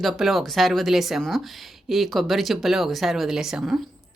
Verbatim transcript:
దొప్పలో ఒకసారి వదిలేసాము, ఈ కొబ్బరి చిప్పలో ఒకసారి వదిలేసాము.